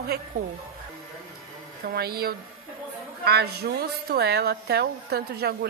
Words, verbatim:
o recuo. Então aí eu ajusto ela até o tanto de agulha